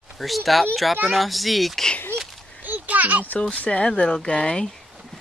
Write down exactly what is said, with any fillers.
First stop dropping off Zeke. He's so sad, little guy.